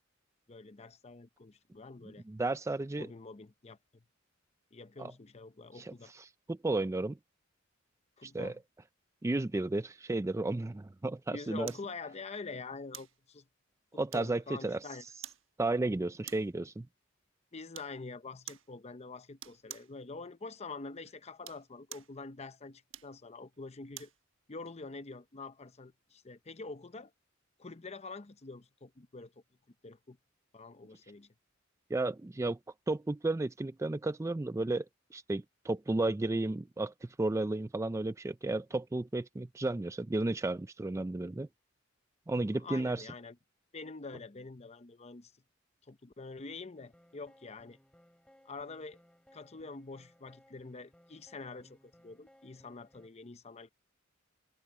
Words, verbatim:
Böyle derslerle konuştuk. Var mı böyle Ders harici hobin mobin yaptın? Yapıyor a- musun bir şeyler okula, ya, okulda? futbol oynuyorum. Futbol. İşte yüz birdir, şeydir onlar o tarz Yüzde okul üniversite hayatı ya öyle ya. Yani okulsuz o tarz futbol falan aktiviteler. bizde aynı. Sahile gidiyorsun, şeye gidiyorsun. Biz de aynı ya, basketbol. Ben de basketbol severim. Böyle oyunu boş zamanlarda işte kafa dağıtmalık. Okuldan dersten çıktıktan sonra okulda çünkü yoruluyor, ne diyorsun ne yaparsan işte. Peki okulda kulüplere falan katılıyor musun? Topluluk, böyle topluluk kulüpleri, hukuk falan olur senin için. Ya ya toplulukların etkinliklerine katılıyorum da böyle işte topluluğa gireyim, aktif rol alayım falan öyle bir şey yok. Eğer topluluk bir etkinlik düzenliyorsa birini çağırmıştır önemli birini. Onu gidip Aynen ya, dinlersin. aynen. Benim de öyle. Benim de ben de mühendislik topluluklarına üyeyim de yok yani. Arada bir katılıyorum boş vakitlerimde. İlk senelerde çok katılıyordum. İnsanlar tanıyayım, yeni insanlar